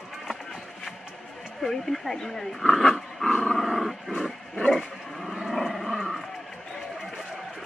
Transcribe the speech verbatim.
Or you can tag me out.